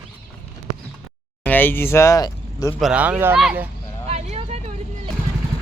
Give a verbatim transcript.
ગાઈજી સા દૂધ ભરાવાનું જવાનું લે